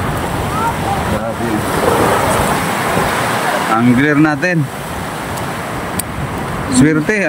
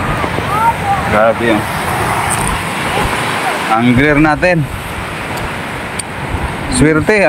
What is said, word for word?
Grabe yung ang grill natin. Swerte.